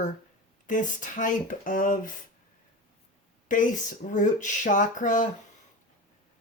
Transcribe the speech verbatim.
this type of base root chakra